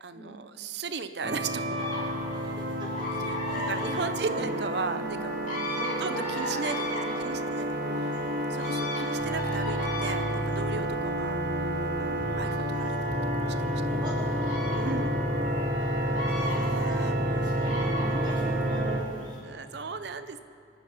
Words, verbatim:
あの、スリみたいな人。だから日本人なんかは、なんか、ほとんど気にしないじゃないですか、気にしてそうそう、気にしてなくて歩いてて、なんか同僚とかは、あの、iPhone 取られたりとかもしてましたよ。うん。あ、そうなんです。